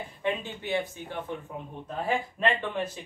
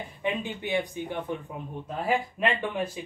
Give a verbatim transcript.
N D P F C का full form होता है नेट डोमेस्टिक